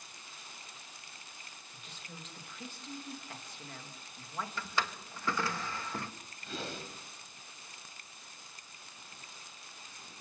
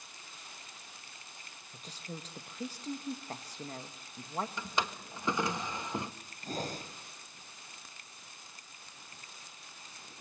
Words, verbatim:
I'll just go to the priest and confess, you know, and wipe the